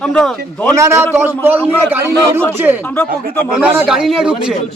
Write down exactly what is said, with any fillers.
আমরা ওনারা দশ বল নিয়ে গাড়ি নিয়ে ঢুকছে, আমরা প্রকৃত ওনারা গাড়ি নিয়ে ঢুকছে।